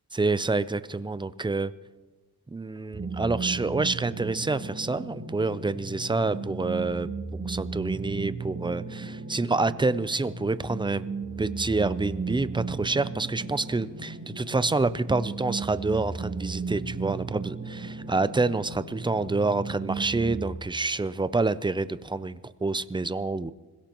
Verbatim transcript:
C'est ça exactement. Donc, euh, hmm, alors, je, ouais, je serais intéressé à faire ça. On pourrait organiser ça pour, euh, pour Santorini, pour, euh, sinon Athènes aussi. On pourrait prendre un petit Airbnb, pas trop cher, parce que je pense que de toute façon, la plupart du temps, on sera dehors en train de visiter. Tu vois, on n'a pas besoin. À Athènes, on sera tout le temps en dehors en train de marcher, donc je vois pas l'intérêt de prendre une grosse maison